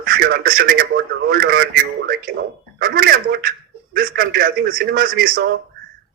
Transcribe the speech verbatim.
if you're understanding about the world around you, like, you know, not only about this country. I think the cinemas we saw